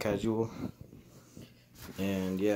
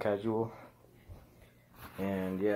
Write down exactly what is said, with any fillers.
casual, and yeah.